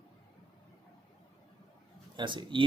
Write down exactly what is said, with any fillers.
ऐसे ये